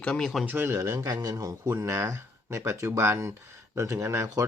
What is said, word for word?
ก็มีคนช่วยเหลือเรื่องการเงินของคุณนะในปัจจุบันจนถึงอนาคต